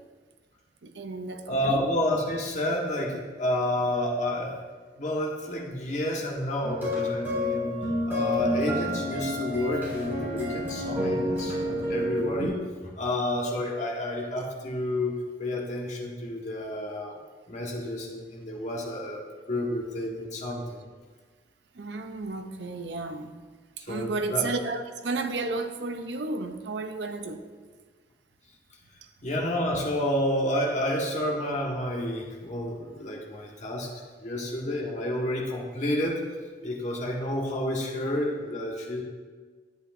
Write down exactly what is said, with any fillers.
in that Uh, company? well, as I said, like, uh, uh, well, it's like yes and no because I mean, uh, agents used to work in the weekends. Some agents, not everybody. Uh, so I, I I have to pay attention to the messages in, in the WhatsApp group if they need something. Mm, okay, yeah. Mm, So but it's a, that it's gonna be a lot for you. How are you gonna do? Yeah, no, so I, I started my, my, well, like my task yesterday and I already completed because I know how it's here that she